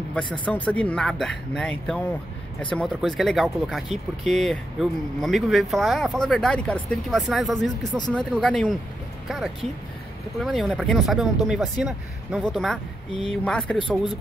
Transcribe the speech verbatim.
vacinação não precisa de nada, né? Então essa é uma outra coisa que é legal colocar aqui, porque eu, um amigo veio falar, ah, fala a verdade, cara, você teve que vacinar nos Estados Unidos porque senão você não entra em lugar nenhum. Cara, aqui não tem problema nenhum, né? Pra quem não sabe, eu não tomei vacina, não vou tomar, e o máscara eu só uso